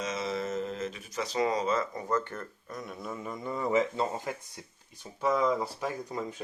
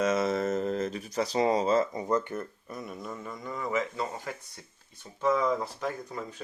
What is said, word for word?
Euh, de toute façon, on voit, on voit que... Oh, non, non, non, non, ouais, non, en fait, ils sont pas... Non, c'est pas exactement la même chose.